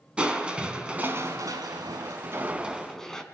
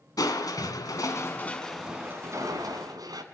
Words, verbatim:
(no speech)